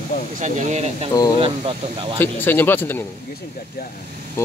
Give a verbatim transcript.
Pisan jange nek teng bulan rodok gak wani. Sing nyemprot sinten niku? Nggih sing dadak.